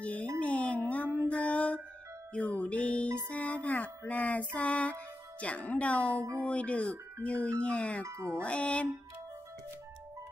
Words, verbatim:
dễ màng ngâm thơ. Dù đi xa thật là xa, chẳng đâu vui được như nhà của em.